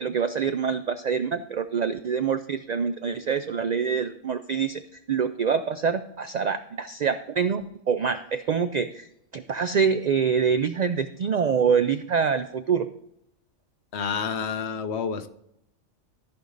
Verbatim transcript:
lo que va a salir mal, va a salir mal, pero la ley de Murphy realmente no dice eso. La ley de Murphy dice, lo que va a pasar, pasará, ya sea bueno o mal. Es como que, que pase, eh, de elija el destino o elija el futuro. Ah, wow,